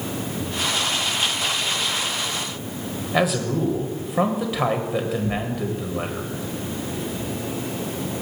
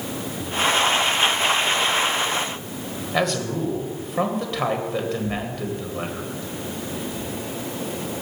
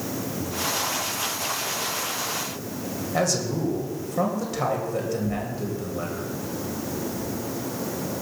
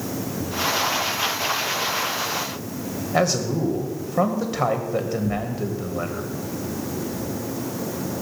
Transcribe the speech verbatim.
As a rule, from the type that demanded the letter.